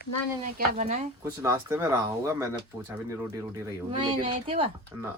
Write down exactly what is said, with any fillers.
नानी ने क्या बनाया? कुछ नाश्ते में रहा होगा, मैंने पूछा भी नहीं। रोटी रोटी रही होगी। नहीं नहीं थी वह ना,